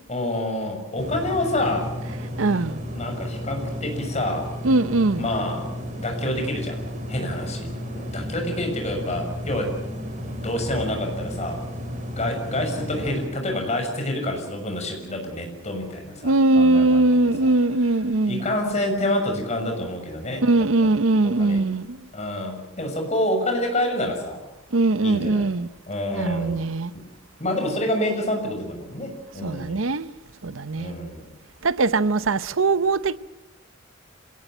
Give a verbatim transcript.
お, お金はさ、うん、なんか比較的さ、うんうん、まあ妥協できるじゃん。変な話妥協できるっていうか、やっぱ要はどうしてもなかったらさ、外, 外出と減る、例えば外出減るからその分の出費だとネットみたいなさ考えもあってさ、いかんせん手間と時間だと思うけどね、うんうんうんうん、でもそこをお金で買えるならさ、うんうんうん、いいんじゃない、うん、なるほどね。まあでもそれがメイトさんってことだもんね。そうだね、そうだね、うん、だってさ、もうさ、総合的